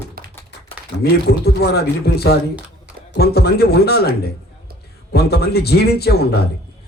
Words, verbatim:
మీ గొంతు ద్వారా వినిపించాలి. కొంతమంది ఉండాలండి, కొంతమంది జీవించే ఉండాలి.